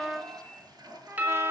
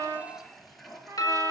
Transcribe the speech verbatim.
(no speech)